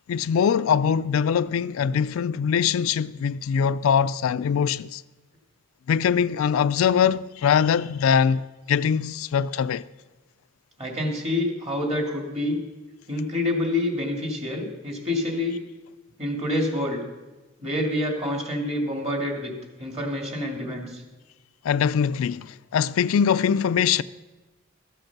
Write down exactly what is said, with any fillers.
It's more about developing a different relationship with your thoughts and emotions, becoming an observer rather than getting swept away. I can see how that would be incredibly beneficial, especially in today's world where we are constantly bombarded with information and events. And definitely, uh, speaking of information,